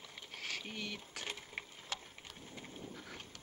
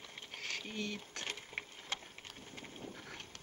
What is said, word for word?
Shit.